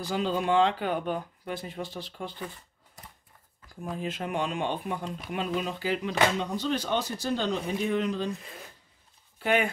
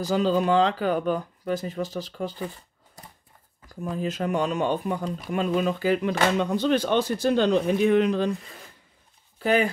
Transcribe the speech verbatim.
besondere Marke, aber ich weiß nicht, was das kostet. Kann man hier scheinbar auch nochmal aufmachen. Kann man wohl noch Geld mit reinmachen. So wie es aussieht, sind da nur Handyhüllen drin. Okay.